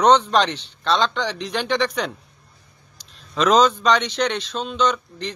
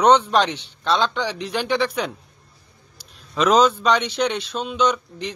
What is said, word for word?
রোজ বারিশ কালারটা ডিজাইনটা দেখছেন, রোজ বারিশের এই সুন্দর